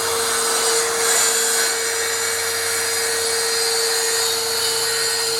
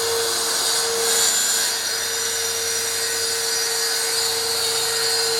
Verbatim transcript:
(no speech)